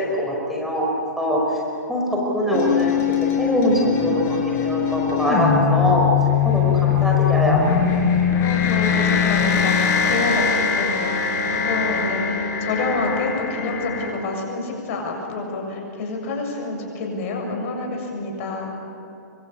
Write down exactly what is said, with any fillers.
것 같아요. 그래서 어 덕분에 오늘 되게 새로운 정보도 많이 배웠던 것 알아서 어 너무 감사드려요. 어, 네. 저렴하게 또 균형 잡히고 맛있는 식사 앞으로도 계속 하셨으면 좋겠네요. 응원하겠습니다.